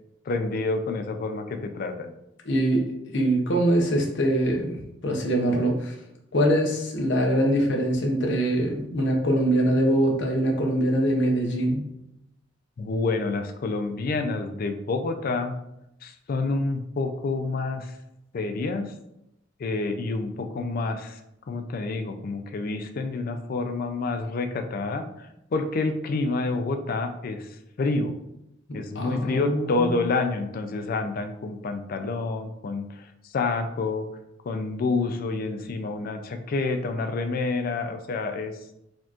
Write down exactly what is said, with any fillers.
prendido con esa forma que te tratan. ¿Y, y cómo es este, por así llamarlo, cuál es la gran diferencia entre una colombiana de Bogotá y una colombiana de Medellín? Bueno, las colombianas de Bogotá son un poco más serias eh, y un poco más, ¿cómo te digo? Como que visten de una forma más recatada porque el clima de Bogotá es frío, es muy Ah, frío todo el año, entonces andan con pantalón, con saco, con buzo y encima una chaqueta, una remera, o sea, es